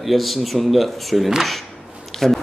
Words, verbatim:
yazısının sonunda söylemiş. Hem